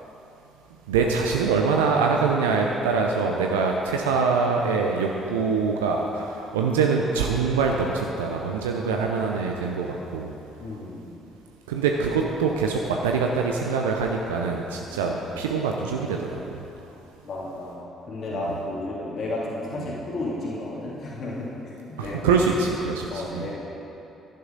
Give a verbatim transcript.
내 자신을 얼마나 알아가느냐에 따라서 내가 퇴사의 욕구가 언제는 정말 넘친다, 언제는 그냥 할 만한 애이 된 것 같고, 근데 그것도 계속 왔다리 갔다리 생각을 하니까는 진짜 피로가 누준대더라고. 맞아. 근데 나도 내가 좀 사실 프로 일진 거거든. 네. 그럴 수 있지. 그럴 수 있지.